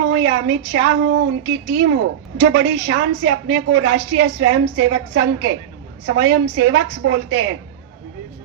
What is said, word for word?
हो या अमित शाह हो, उनकी टीम हो, जो बड़ी शान से अपने को राष्ट्रीय स्वयं सेवक संघ के स्वयं सेवक बोलते हैं,